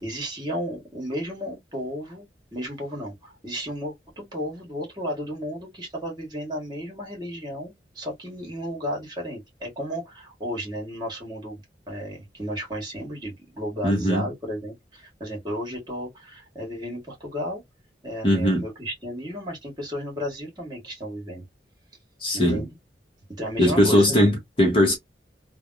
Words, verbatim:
existia um, o mesmo povo, mesmo povo não, existia um outro povo do outro lado do mundo que estava vivendo a mesma religião, só que em um lugar diferente. É como hoje, né, no nosso mundo é, que nós conhecemos, de globalizado, uhum. por exemplo. Por exemplo, hoje eu estou é, vivendo em Portugal, é, uhum. meu cristianismo, mas tem pessoas no Brasil também que estão vivendo. Sim. Então, é a mesma e as pessoas coisa, têm, né? têm